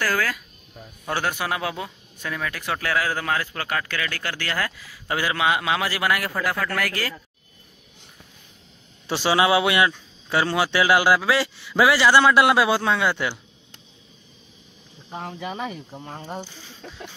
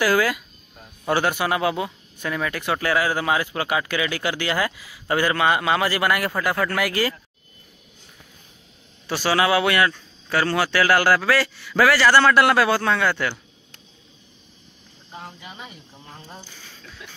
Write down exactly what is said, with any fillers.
देखते हुए। और उधर सोना बाबू सिनेमैटिक शॉट ले रहा है, उधर मारिस पूरा काट के रेडी कर दिया है। अब इधर मा, मामा जी बनाएंगे फटाफट मैगी। तो सोना बाबू यहाँ कर मुँह तेल डाल रहा है। बेबे बेबे ज़्यादा मत डालना बे, बहुत महंगा है तेल। काम जाना ही महंगा।